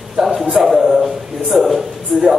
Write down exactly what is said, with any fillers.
这张图上的颜色资料。